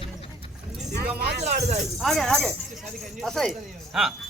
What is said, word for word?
ఇంకా మాట్లాడదా ఆగే ఆగే అసై హ